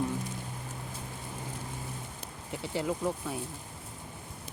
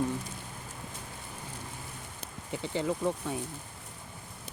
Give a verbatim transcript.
แต่ก็จะลกๆหน่อย